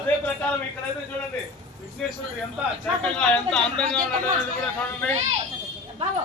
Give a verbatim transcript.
అదే ప్రకారం ఇక్కడైతే చూడండి విఘ్నేశ్వరుడు ఎంత చక్కగా ఎంత అందంగా ఉన్నాడో కూడా చూడండి.